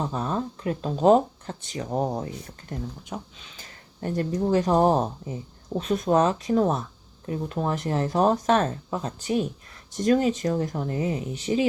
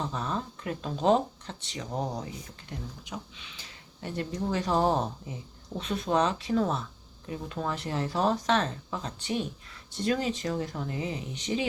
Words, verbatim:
오바마가 그랬던 것 같지요. 이렇게 되는 거죠. 이제 미국에서 예, 옥수수와 키노아 그리고 동아시아에서 쌀과 같이 지중해 지역에서는 이 시리아